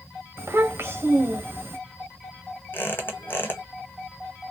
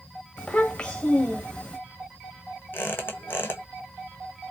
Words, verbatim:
Puppy.